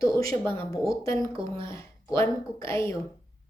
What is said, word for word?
tuo siya ba nga buotan ko nga kuan ko kaayo